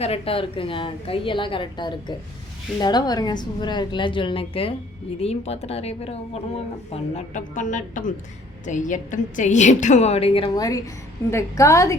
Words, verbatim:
கரெக்டாக இருக்குங்க, கையெல்லாம் கரெக்டாக இருக்குது. இந்த இடம் பாருங்க சூப்பராக இருக்குல்ல ஜொல்னக்கு. இதையும் பார்த்து நிறைய பேர் பண்ணுவாங்க. பண்ணட்டும் பண்ணட்டும் செய்யட்டும் செய்யட்டும் அப்படிங்கிற மாதிரி இந்த காது